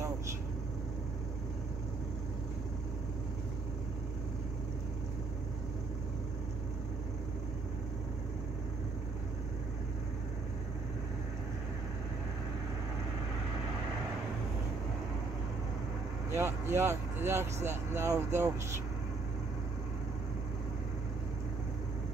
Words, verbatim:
Ouch. Ja, ja, ja, nou, dat